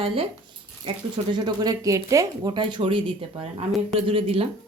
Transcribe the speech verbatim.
তাহলে একটু ছোট ছোট করে কেটে গোটায় ছড়িয়ে দিতে পারেন। আমি একটু দূরে দিলাম।